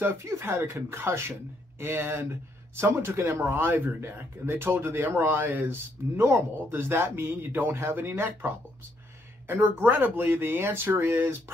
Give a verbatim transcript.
So if you've had a concussion and someone took an M R I of your neck and they told you the M R I is normal, does that mean you don't have any neck problems? And regrettably, the answer is